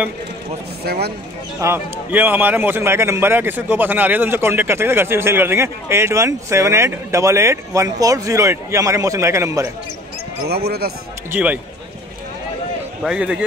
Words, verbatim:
Seven हाँ, ये हमारे मोहसिन भाई का नंबर है, किसी को पसंद आ रही है तो उनसे कांटेक्ट कर सकते हैं, घर से भी सेल कर देंगे। Eight one seven eight double eight one four zero eight ये हमारे मोहसिन भाई का नंबर है। होगा पूरा दस जी भाई। भाई ये देखिए